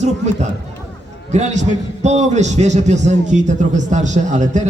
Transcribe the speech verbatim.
Zróbmy tak. Graliśmy w ogóle świeże piosenki, te trochę starsze, ale teraz